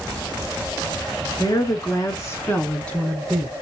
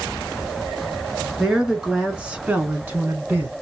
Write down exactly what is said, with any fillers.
There the glance fell into an abyss.